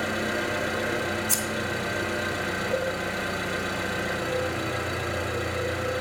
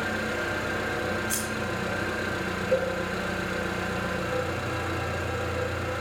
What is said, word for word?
(no speech)